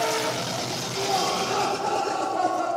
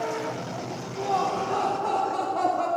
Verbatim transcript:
(no speech)